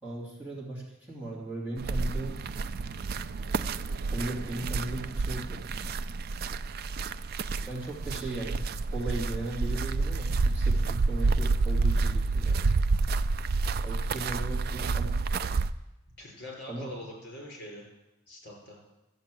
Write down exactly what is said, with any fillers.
Avusturya'da başka kim vardı böyle benim tanıdığım? Yok, benim tanıdığım bir şey yok. Ben çok da şey yani olay ilgilenen biri değilim ama yüksek diplomatı olduğu için gittim yani. Avusturya'da yok ama Türkler daha ama... kalabalıktı değil mi şeyde? Statta.